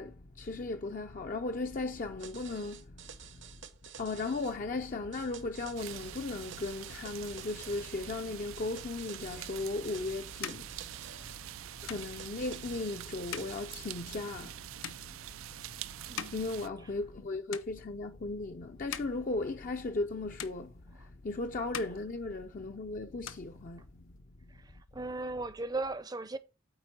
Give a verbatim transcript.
其实也不太好。然后我就在想能不能哦，然后我还在想，那如果这样我能不能跟他们就是学校那边沟通一下，说我五月底可能那那一周我要请假，因为我要回回回去参加婚礼了。但是如果我一开始就这么说，你说招人的那个人可能会不会不喜欢？嗯，我觉得首先